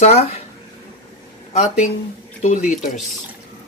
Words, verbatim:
sa ating two liters.